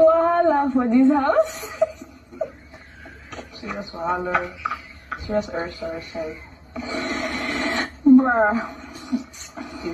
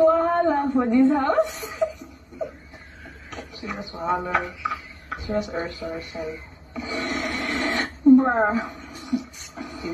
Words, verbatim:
Wahala for this house. Serious wahala. Serious earth source. Bruh.